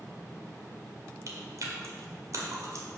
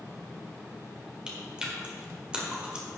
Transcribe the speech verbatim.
(no speech)